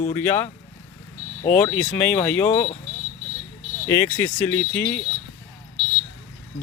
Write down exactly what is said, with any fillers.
urea और इसमें ही भाइयों एक शीशी ली थी